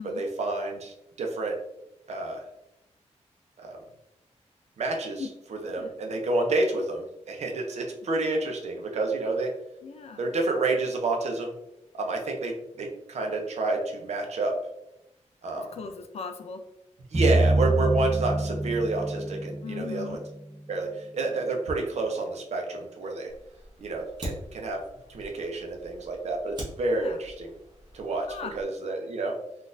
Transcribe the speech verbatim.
but they find different uh, uh, matches for them, and they go on dates with them, and it's it's pretty interesting because you know they Yeah. there are different ranges of autism. Um, I think they they kind of try to match up. As Um, close as possible. yeah, where where one's not severely autistic and you know the other Mhm. one's barely. And they're they're pretty close on the spectrum to where they, you know, can can have communication and things like that. But it's very Yeah. interesting to watch Huh. because that you know